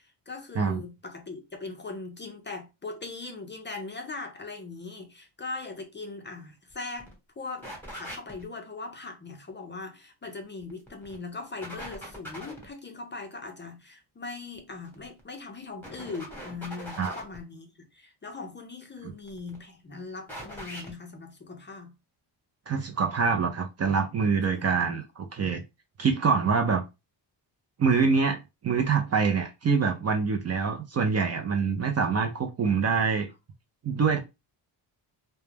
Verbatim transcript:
ก็คือครับปกติจะเป็นคนกินแต่โปรตีนกินแต่เนื้อสัตว์อะไรอย่างนี้ก็อยากจะกินอ่าแทรกพวกผักเข้าไปด้วยเพราะว่าผักเนี่ยเขาบอกว่ามันจะมีวิตามินแล้วก็ไฟเบอร์สูงถ้ากินเข้าไปก็อาจจะไม่อ่าไม่ไม่ทำให้ท้องอืดอ่าก็ประครับมาณนี้ค่ะแล้วของคุณนี่คือมีแผนรับมืออะไรไหมคะสำหรับสุขภาพถ้าสุขภาพเหรอครับจะรับมือโดยการโอเคคิดก่อนว่าแบบมื้อเนี้ยมื้อถัดไปเนี่ยที่แบบวันหยุดแล้วส่วนใหญ่อะมันไม่สามารถควบคุมได้ด้วย